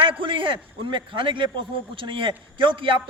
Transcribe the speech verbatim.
खुली हैं, उनमें खाने के लिए पशुओं को कुछ नहीं है, क्योंकि आप